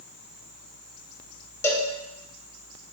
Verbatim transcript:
(no speech)